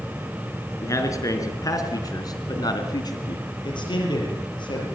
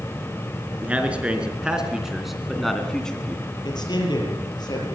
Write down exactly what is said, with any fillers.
We have experience of past futures, but not of future futures. Extended. So